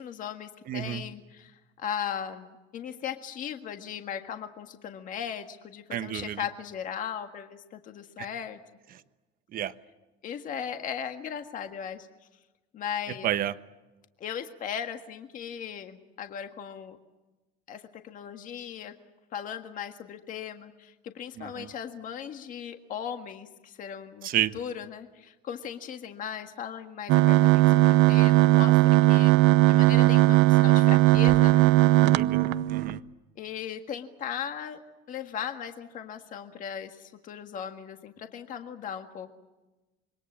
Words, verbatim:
nos homens que Uhum. têm a iniciativa de marcar uma consulta no médico, de fazer Sem um dúvida. check-up geral pra ver se tá tudo certo. Yeah. Isso é é engraçado, eu acho. Epá, Mas yeah. eu espero, assim, que agora com essa tecnologia, falando mais sobre o tema, que Uhum. principalmente as mães de homens que serão no Sim. futuro, né, conscientizem mais, falem mais abertamente sobre o tema, mostrem que de maneira nenhuma é um sinal de fraqueza, né. Sem dúvida. Uhum. E tentar levar mais a informação pra esses futuros homens, assim, pra tentar mudar um pouco.